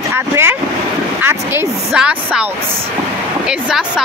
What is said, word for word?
At where? At Eza South. Eza South.